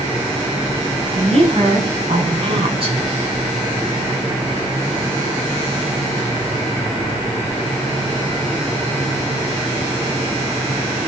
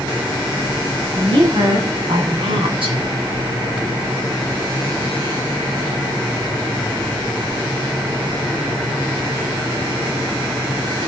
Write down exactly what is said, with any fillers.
We heard of a cat.